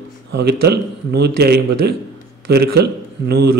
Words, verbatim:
வகுத்தல் நூற்றி ஐம்பது பெருக்கல் நூறு.